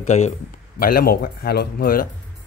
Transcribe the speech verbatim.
cây bảy không một á, hai lỗ thủng hơi đó